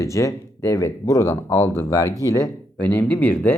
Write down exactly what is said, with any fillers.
Evet buradan aldığı vergi ile önemli bir de